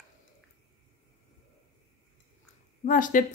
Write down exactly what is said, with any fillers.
Vashti